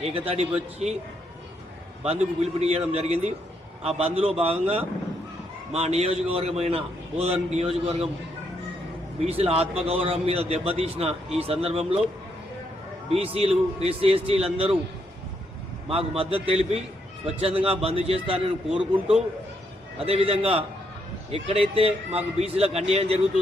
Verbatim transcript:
ఏకతాటికి వచ్చి బంద్కు పిలుపునియడం జరిగింది. ఆ బంద్లో భాగంగా మా నియోజకవర్గమైన బోధన్ నియోజకవర్గం బీసీల ఆత్మగౌరవం మీద దెబ్బతీసిన ఈ సందర్భంలో బీసీలు ఎస్సీ ఎస్టీలందరూ మాకు మద్దతు తెలిపి స్వచ్ఛందంగా బంద్ చేస్తారని కోరుకుంటూ, అదేవిధంగా ఎక్కడైతే మాకు బీసీలకు అన్యాయం జరుగుతుందో